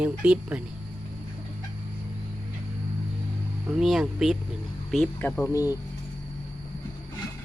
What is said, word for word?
ยังปิดบ่นี่บ่มียังปิดบ่นี่ปิดก็บ่มี